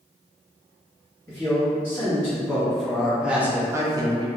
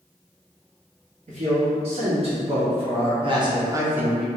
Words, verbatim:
If you'll send to vote for our basket, I think we